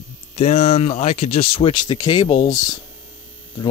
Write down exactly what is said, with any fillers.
then I could just switch the cables